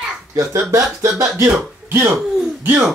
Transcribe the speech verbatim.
Yeah, step back, step back. Get him. Get him. Get him.